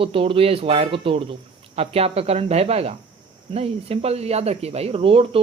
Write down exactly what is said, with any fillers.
को तोड़ दो या इस वायर को तोड़ दो, अब क्या आपका करंट बह पाएगा? नहीं। सिंपल याद रखिए भाई, रोड तोड़